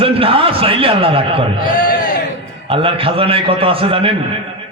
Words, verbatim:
না চাইলে আল্লাহ রাগ করে। আল্লাহর খাজানায় কত আছে জানেন?